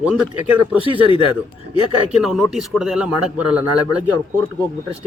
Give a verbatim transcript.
ಒಂದು ಯಾಕೆಂದರೆ ಪ್ರೊಸೀಜರ್ ಇದೆ, ಅದು ಏಕಾಏಕಿ ನಾವು ನೋಟಿಸ್ ಕೊಡದೆ ಎಲ್ಲ ಮಾಡೋಕ್ಕೆ ಬರೋಲ್ಲ. ನಾಳೆ ಬೆಳಗ್ಗೆ ಅವ್ರು ಕೋರ್ಟ್ಗೆ ಹೋಗ್ಬಿಟ್ರೆ